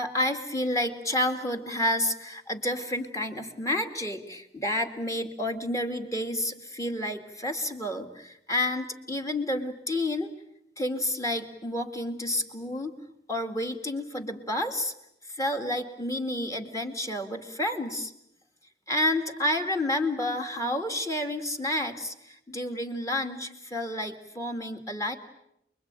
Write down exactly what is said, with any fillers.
I feel like childhood has a different kind of magic that made ordinary days feel like festival, and even the routine, things like walking to school or waiting for the bus, felt like mini adventure with friends. And I remember how sharing snacks during lunch felt like forming a life.